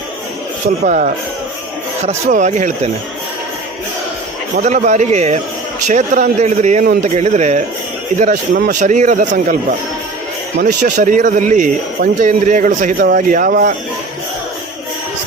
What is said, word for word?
ಸ್ವಲ್ಪ ಹ್ರಸ್ವವಾಗಿ ಹೇಳ್ತೇನೆ. ಮೊದಲ ಬಾರಿಗೆ ಕ್ಷೇತ್ರ ಅಂತ ಹೇಳಿದರೆ ಏನು ಅಂತ ಕೇಳಿದರೆ, ಇದರ ನಮ್ಮ ಶರೀರದ ಸಂಕಲ್ಪ. ಮನುಷ್ಯ ಶರೀರದಲ್ಲಿ ಪಂಚೇಂದ್ರಿಯಗಳು ಸಹಿತವಾಗಿ ಯಾವ